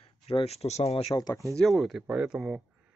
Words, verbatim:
Жаль, что с самого начала так не делают, и поэтому